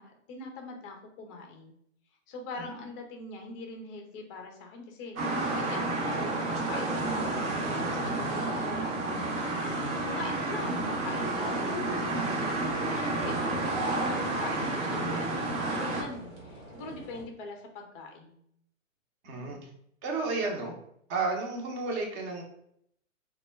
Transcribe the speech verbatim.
Ah, tinatamad na ako kumain. So, parang ang Mm. dating niya hindi rin healthy para sa'kin kasi biglang sobrang spicy ng ano, ng kumain na lang ako ng kain lang kasi siyempre kakain ko lang gano'n. Minsan siguro depende pala sa pagkain. Mm. Pero ayan 'no, ah, nung humiwalay ka ng